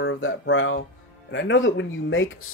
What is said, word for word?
of that prow. And I know that when you make